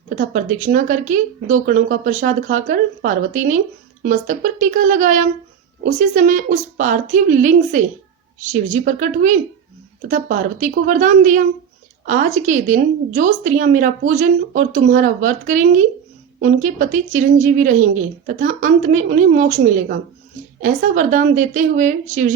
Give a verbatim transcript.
तथा प्रदक्षिणा करके दो कणों का प्रसाद खाकर पार्वती ने मस्तक पर टीका लगाया। उसी समय उस पार्थिव लिंग से शिवजी प्रकट हुए तथा पार्वती को वरदान दिया, आज के दिन जो स्त्रियां मेरा पूजन और तुम्हारा व्रत करेंगी उनके पति चिरंजीवी रहेंगे तथा अंत में उन्हें मोक्ष मिलेगा। ऐसा वरदान देते हुए शिवजी